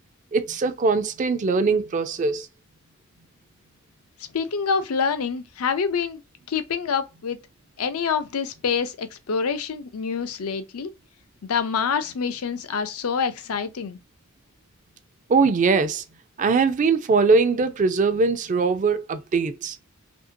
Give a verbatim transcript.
It's a constant learning process. Speaking of learning, have you been keeping up with any of the space exploration news lately? The Mars missions are so exciting. Oh, yes, I have been following the Perseverance rover updates.